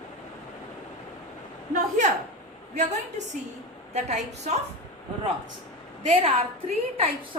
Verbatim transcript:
Now here we are going to see the types of rocks. There are three types